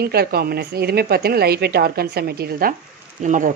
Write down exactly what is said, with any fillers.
Pink colour combination. இதுவுமே பார்த்தீங்கன்னா light weight organza material தான். இந்த மாதிரி